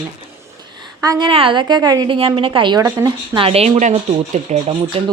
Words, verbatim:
അങ്ങനെ അതൊക്കെ കഴിഞ്ഞിട്ട് ഞാൻ പിന്നെ കൈയോടെ തന്നെ നടയും കൂടെ അങ്ങ് തൂത്തിട്ട് കേട്ടോ, മുറ്റം